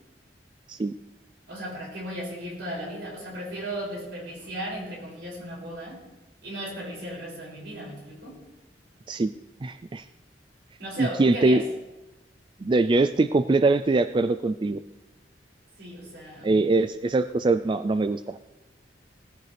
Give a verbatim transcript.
Sí. O sea, ¿para qué voy a seguir toda la vida? O sea, prefiero desperdiciar, entre comillas, una boda y no desperdiciar el resto de mi vida, ¿me explico? Sí. No sé, ¿Y ¿o tú quién qué harías? te... de- Yo estoy completamente de acuerdo contigo. Sí, o sea, Eh, es- esas cosas no, no me gustan.